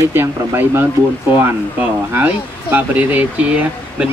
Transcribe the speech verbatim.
ទាំងប្របីម៉ឺនបួនពាន់ក៏ហើយបើប្រទេសជា